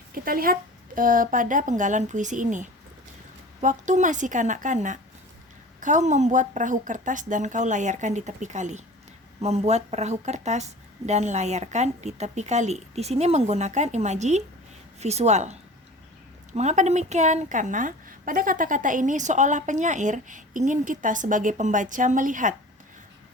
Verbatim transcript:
Kita lihat uh, pada penggalan puisi ini. Waktu masih kanak-kanak, kau membuat perahu kertas dan kau layarkan di tepi kali. Membuat perahu kertas dan layarkan di tepi kali. Di sini menggunakan imaji visual. Mengapa demikian? Karena pada kata-kata ini seolah penyair ingin kita sebagai pembaca melihat